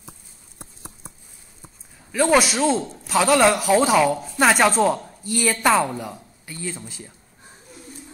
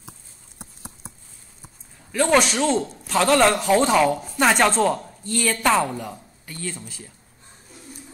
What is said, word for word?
如果食物跑到了喉头，那叫做噎到了。哎，噎怎么写？